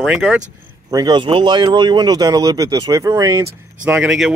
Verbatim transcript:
Rain guards. Rain guards will allow you to roll your windows down a little bit this way if it rains. It's not going to get